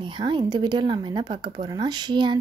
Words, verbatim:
இந்த வீடியோல நம்ம என்ன பார்க்க போறோம்னா ஷீ அண்ட்